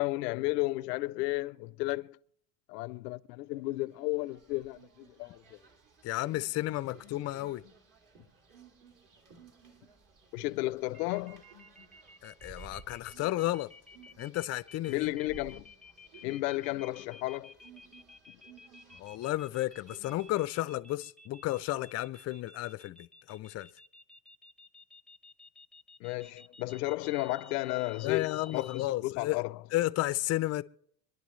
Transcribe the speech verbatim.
ونعمله ومش عارف ايه. قلت لك طبعا انت ما سمعناش الجزء الاول، قلت لي لا ده الجزء الاول كده. يا عم السينما مكتومة قوي. مش انت اللي اخترتها؟ أه، ما كان اختار غلط، انت ساعدتني مين اللي فيه. مين اللي كان مين بقى اللي كان مرشحها لك؟ والله ما فاكر، بس انا ممكن ارشح لك. بص ممكن ارشح لك يا عم فيلم القعدة في البيت او مسلسل. ماشي، بس مش هروح سينما معاك تاني، انا لا يا زهقت عم هنقعد نصرف خلاص، فلوس على اه- الارض. اقطع السينما